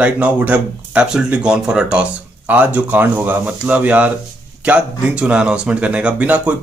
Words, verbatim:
right now would have absolutely gone for a toss. आज जो कांड होगा, मतलब यार क्या दिन चुना अनाउंसमेंट करने का, बिना कोई